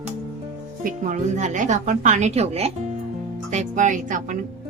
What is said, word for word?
पीठ मळून झालंय. आपण पाणी ठेवलंय. इथं आपण